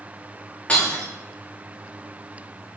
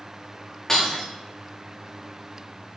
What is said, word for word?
(no speech)